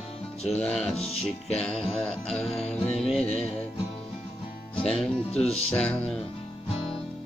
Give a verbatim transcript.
strascica anemine, sempre sa